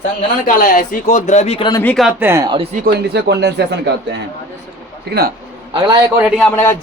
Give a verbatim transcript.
संघनन काल है, इसी को द्रवीकरण भी कहते हैं और इसी को इंग्लिश में कंडेंसेशन कहते हैं। ठीक ना। अगला एक और हेडिंग बनेगा